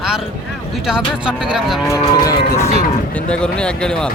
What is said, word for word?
আর দুইটা হবে চট্টগ্রাম যাবে। তিনটা করে নিয়ে এক গাড়ি মাল।